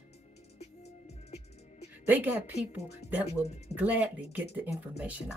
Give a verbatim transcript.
They got people that will gladly get the information out.